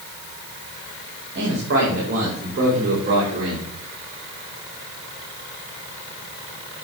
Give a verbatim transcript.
Amos frightened at once and broke into a broad grin.